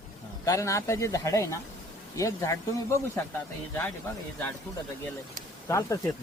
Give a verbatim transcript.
कारण आता जे झाड आहे ना, एक झाड तुम्ही बघू शकता, आता हे झाड आहे बघा, हे झाड कुठं गेलंय, चालतच येत